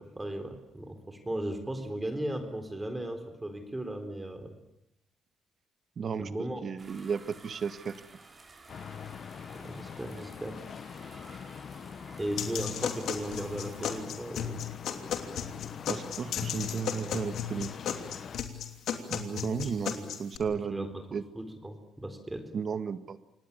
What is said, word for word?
Paris, ouais. Bon, franchement, je, je pense qu'ils vont gagner, hein. Après, on sait jamais, hein, surtout avec eux, là, mais euh, Non, pour mais le je pense moment, qu'il n'y a pas de souci à se faire, je pense. j'espère, j'espère. Et jouer un simple comme on regardait à la télé, quoi. Ah, je pense que j'aime bien regarder à la télé. Euh, non, non, comme ça, Je là, regarde pas trop de et- foot, non. Basket. non, même pas.